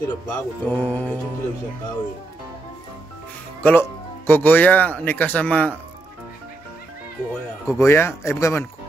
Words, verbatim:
Tidak bagus tuh. Oh. Itu tidak bisa kawin. Kalau Kogoya nikah sama Kogoya. Kogoya, eh bukan man.